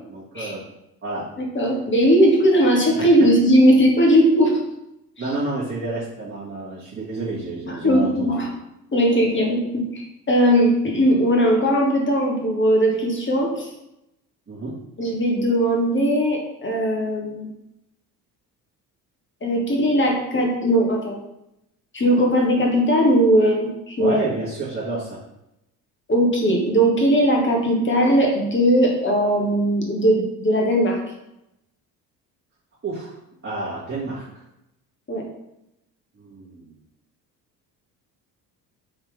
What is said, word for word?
D'accord. Mais oui, mais du coup, ça m'a surprise. Je me suis dit: «Mais c'est quoi du coup?» Non, non, non, mais c'est Everest. Non, non, non, je suis désolé, j'ai j'ai j'ai mal entendu. OK, OK. Hem, on a encore un peu de temps pour, heu, d'autres questions. Mmh mh. Je vais te demander, hem, heu, quelle est la cap non, attends. Tu veux qu'on fasse des capitales ou, heu, tu veux Ouais, bien sûr, j'adore ça. OK, donc quelle est la capitale de, hem, de de la Danemark? Ouf! Ah, Danemark. Ouais. Mmh.